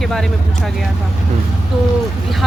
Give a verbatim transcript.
के बारे में पूछा गया था। तो